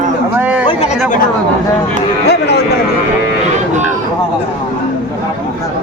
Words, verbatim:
Uy, nakita ko na. Uy, manood ka na.